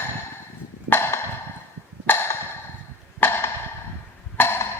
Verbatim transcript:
(no speech)